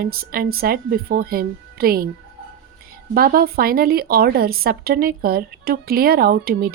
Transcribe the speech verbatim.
hands and sat before him, praying. Baba finally orders Saptanekar to clear out immediately.